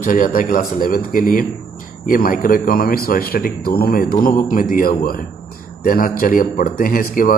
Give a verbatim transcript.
पूछा जाता है क्लास इलेवेंथ के लिए। ये माइक्रो इकोनॉमिक्स और स्टैटिक दोनों में दोनों बुक में दिया हुआ है। देन आज चलिए अब पढ़ते हैं इसके बाद।